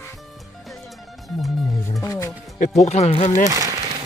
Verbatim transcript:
มันใหญ่เลยไปปลูกทางนั้นเนี่ย